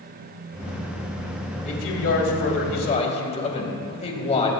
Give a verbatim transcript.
A few yards further, he saw a huge oven, a wad